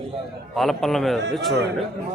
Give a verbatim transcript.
పాలపల్ల మీద ఉంది చూడండి.